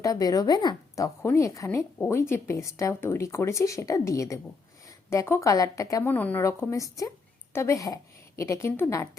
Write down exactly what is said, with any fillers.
টা বেরোবে না, তখনই এখানে ওই যে পেস্টটা তৈরি করেছি সেটা দিয়ে দেব। দেখো কালারটা কেমন অন্যরকম এসছে। তবে হ্যাঁ, এটা কিন্তু নাড়তে